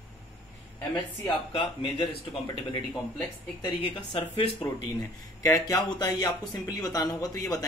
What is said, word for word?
MHC आपका major histocompatibility complex एक तरीके का सरफेस प्रोटीन है। क्या क्या होता है ये आपको सिंपली बताना होगा, तो ये बताएं